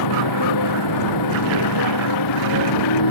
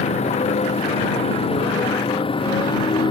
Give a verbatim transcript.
(no speech)